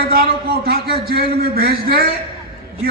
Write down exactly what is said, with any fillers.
को उठा के जेल में भेज दे।